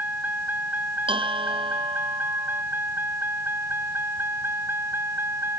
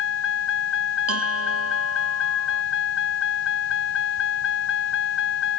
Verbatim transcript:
(no speech)